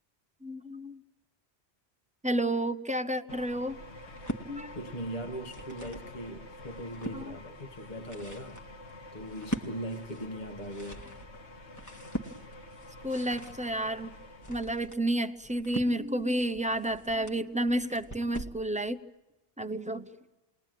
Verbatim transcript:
Hello. क्या कर रहे हो? कुछ नहीं यार, वो स्कूल लाइफ की फोटोज देख रहा था, कुछ बैठा हुआ था तो वही स्कूल लाइफ के दिन याद आ गए। स्कूल लाइफ तो यार मतलब इतनी अच्छी थी, मेरे को भी याद आता है। अभी इतना मिस करती हूँ मैं स्कूल लाइफ। अभी तो